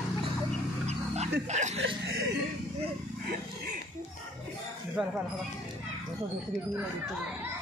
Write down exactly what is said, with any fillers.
Fala, fala, fala. Eu tô vendo, eu tô vendo, eu tô vendo.